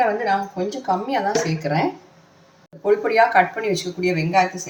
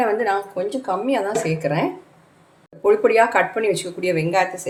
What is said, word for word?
வந்து நான் கொஞ்சம் கம்மியாக தான் சேர்க்குறேன். பொடி பொடியாக கட் பண்ணி வச்சுக்கக்கூடிய வெங்காயத்தை